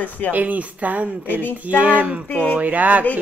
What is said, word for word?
El instante, el, el instante, tiempo, Heracles.